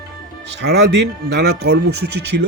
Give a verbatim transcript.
সারাদিন নানা কর্মসূচি ছিল।